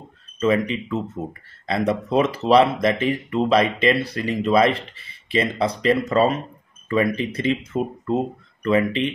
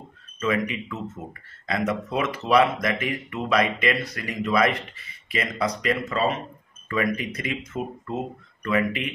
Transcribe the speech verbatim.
twenty-two foot. And the fourth one, that is two by ten ceiling joist, can span from twenty-three foot to twenty